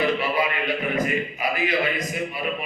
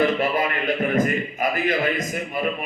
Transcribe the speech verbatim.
பவானி இல்லத்தரசி அதிக வயசு மறுமண